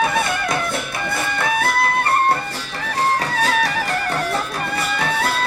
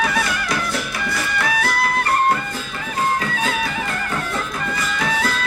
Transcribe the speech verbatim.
(no speech)